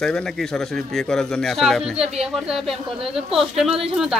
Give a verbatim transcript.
চাইবেন নাকি সরাসরি বিয়ে করার জন্য আসলে আপনি যে বিয়ে করতে হবে প্রেম করতে হবে পোস্টের মধ্যে শোনো